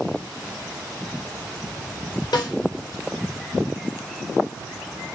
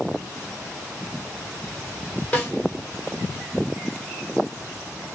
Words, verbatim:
(no speech)